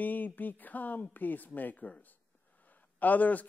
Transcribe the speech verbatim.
We become peacemakers. Others